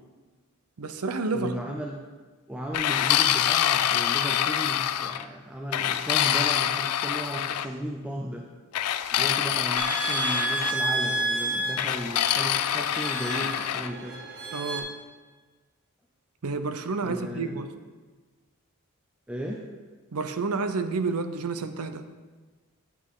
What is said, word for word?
بس راح الليفر. وعمل وعمل مع الدفاع في ليفربول، عمل طه ده لو محدش كان يعرف اصلا مين طه ده. دلوقتي بقى من احسن الناس في العالم، يعني دخل خد فين جايين عامل كده. اه ما هي برشلونة عايزة تجيب برضه. ايه؟ برشلونة عايزة تجيب الواد جوناثان تاه ده.